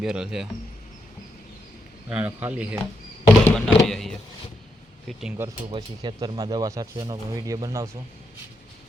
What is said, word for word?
barrel છે અને ખાલી છે બનાવીએ છીએ ફિટિંગ કરશું પછી ખેતરમાં દવા છાંટવાનો વિડીયો બનાવશું